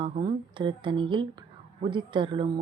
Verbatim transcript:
ஆகும் திருத்தணியில் உதித்தருளும்